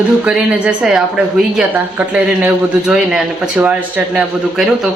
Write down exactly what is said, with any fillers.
બધું કરીને જશે આપણે હોઈ ગયા હતા કટલેરી ને એવું બધું જોઈને અને પછી વાળ સ્ટાર્ટ ને આ બધું કર્યું તો